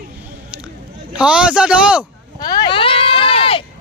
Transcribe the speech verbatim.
Thò ra đâu?